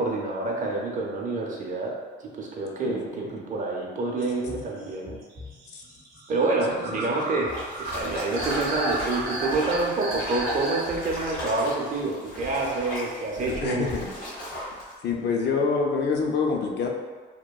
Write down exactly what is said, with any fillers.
coordinador académico de una universidad y pues creo que, que por ahí podría irse también. Pero bueno, digamos que ahí estoy pensando, tú te cuentas un poco, ¿cómo está el tema de trabajo contigo? ¿Qué haces? ¿Qué has hecho? Sí, pues yo, conmigo es un poco complicado